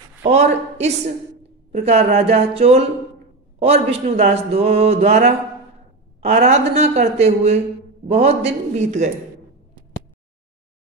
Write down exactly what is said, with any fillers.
और इस प्रकार राजा चोल और विष्णुदास द्वारा आराधना करते हुए बहुत दिन बीत गए।